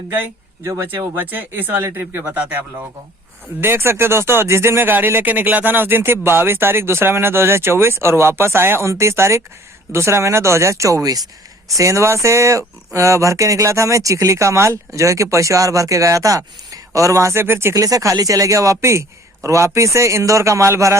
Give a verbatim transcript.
गई, जो बचे वो बचे। इस वाले ट्रिप के बताते हैं आप लोगों को। देख सकते दोस्तों, जिस दिन मैं गाड़ी लेके निकला था ना, उस दिन थी बाईस तारीख दूसरा महीना दो हजार चौबीस और वापस आया उनतीस तारीख दूसरा महीना दो हजार चौबीस। सेंधवा से भर के निकला था मैं चिखली का माल, जो है कि पशु आहार भर के गया था, और वहां से फिर चिखली से खाली चले गया वापी, और वापी से इंदौर का माल भरा